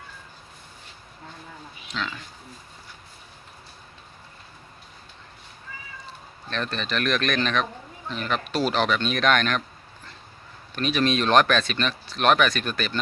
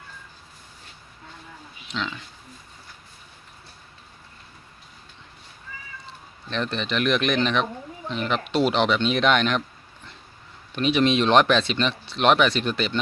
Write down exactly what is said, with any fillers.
อ่าแล้วแต่จะเลือกเล่นนะครับนี่ครับตูดออกแบบนี้ก็ได้นะครับตัวนี้จะมีอยู่ร้อยแปดสิบนะร้อยแปดสิบสเต็ปนะ